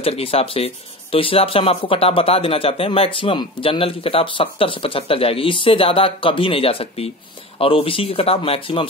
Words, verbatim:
के हिसाब से, तो इस हिसाब से हम आपको कट ऑफ बता देना चाहते हैं। मैक्सिमम जनरल की कट ऑफ सत्तर से पचहत्तर जाएगी, इससे ज्यादा कभी नहीं जा सकती। और ओबीसी की कट ऑफ मैक्सिमम